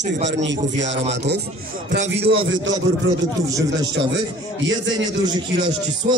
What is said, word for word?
barwników i aromatów, prawidłowy dobór produktów żywnościowych, jedzenie dużych ilości słodkich,